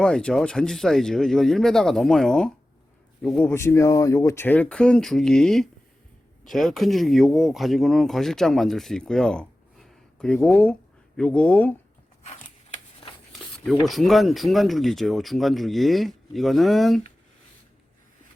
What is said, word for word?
나와 있죠. 전지 사이즈. 이건 일 미터가 넘어요. 요거 보시면 요거 제일 큰 줄기, 제일 큰 줄기 요거 가지고는 거실장 만들 수 있고요. 그리고 요거 요거 중간 중간 줄기 있죠. 요거 중간 줄기. 이거는